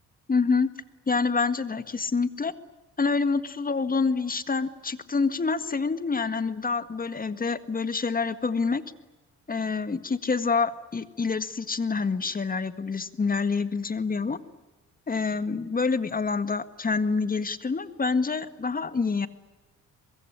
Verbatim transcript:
Hı hı. Yani bence de kesinlikle. Hani öyle mutsuz olduğun bir işten çıktığın için ben sevindim yani. Hani daha böyle evde böyle şeyler yapabilmek e, ki keza i- ilerisi için de hani bir şeyler yapabilirsin, ilerleyebileceğin bir alan. E, Böyle bir alanda kendini geliştirmek bence daha iyi.